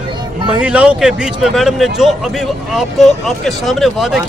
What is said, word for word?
महिलाओं के बीच में मैडम ने जो अभी आपको आपके सामने वादे